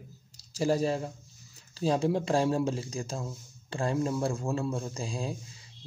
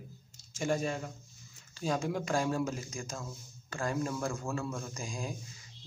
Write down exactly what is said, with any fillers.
चला जाएगा। तो यहाँ पे मैं प्राइम नंबर लिख देता हूँ। प्राइम नंबर वो नंबर होते हैं